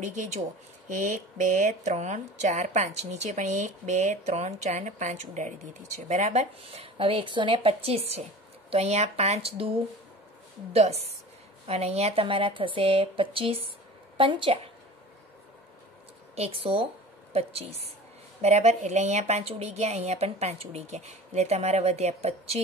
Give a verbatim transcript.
કે જો એક બે ત્રણ ચાર પાંચ નીચે પણ એક બે ત્રણ ચાર ને પાંચ ઉડાડી દીધી છે બરાબર. હવે એકસો ને પચીસ છે તો અહીંયા પાંચ દુ દસ અને અહીંયા તમારા થશે પચીસ પંચા એકસો પચીસ બરાબર. એટલે અહીંયા પાંચ ઉડી ગયા, અહીંયા પણ પાંચ ઉડી ગયા એટલે તમારા વધ્યા પચીસ